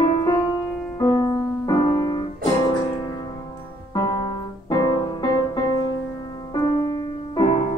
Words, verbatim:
(no speech)